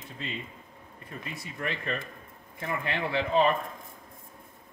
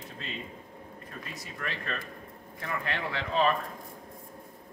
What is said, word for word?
to be. If your D C breaker cannot handle that arc,